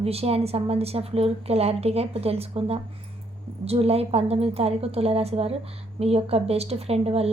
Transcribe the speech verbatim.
విషయానికి సంబంధించిన ఫుల్ క్లారిటీగా ఇప్పుడు తెలుసుకుందాం. జూలై పంతొమ్మిది తారీఖు తులారాశి వారు మీ యొక్క బెస్ట్ ఫ్రెండ్ వల్ల